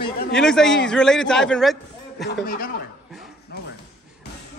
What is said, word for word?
He looks like he's related to Ivan Red.